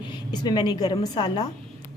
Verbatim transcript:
इसमें मैंने गरम मसाला,